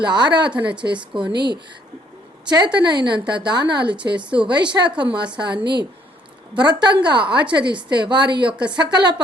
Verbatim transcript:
ఆరాధన చేసుకొని చేతనైనంత దానాలు చేస్తూ వైశాఖ మాసాన్ని వ్రతంగా ఆచరిస్తే వారి యొక్క సకల